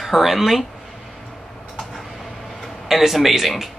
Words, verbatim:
currently, and it's amazing.